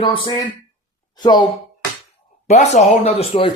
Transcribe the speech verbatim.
You know what I'm saying? So, but that's a whole nother story.